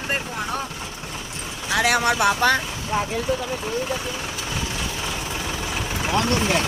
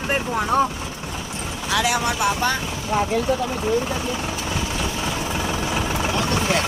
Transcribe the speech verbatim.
ભણો અરે અમાર બાપા વાગેલ તો તમે જોયું તો